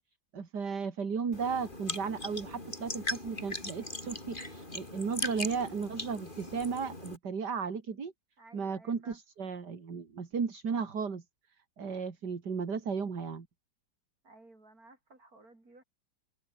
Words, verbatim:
ف فاليوم ده كنت زعلانة أوي، وحتى طلعت الفصل كان لقيت شُفتِ أ النظرة اللي هي نظرة بابتسامة بالتريقة عليكِ دي، أيوه، ما أيوه صح. كنتش يعني ما سلمتش منها خالص آآ في ال في المدرسة يومها يعني. أيوه، أنا عارفة الحوارات دي وح